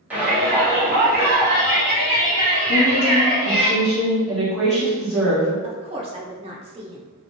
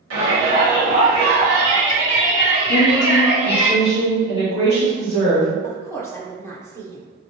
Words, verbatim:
Hamilton and Finching and Equations Preserve. Of course I would not see him.